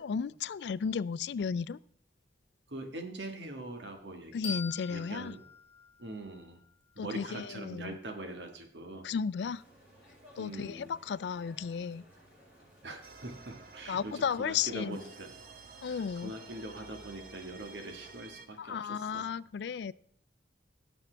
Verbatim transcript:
엄청 얇은 게 뭐지? 면 이름? 그 엔젤 헤어라고 그게 얘기 엔젤레어야? 얘기하는 음 너 머리카락처럼 되게 얇다고 해가지고 그 정도야? 너 되게 음 해박하다, 여기에. 요즘 나보다 돈 아끼다 훨씬. 보니까 돈 어. 아끼려고 하다 보니까 여러 개를 시도할 수밖에 없었어. 아, 그래.